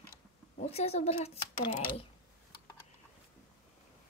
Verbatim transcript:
Musím zobrat sprej.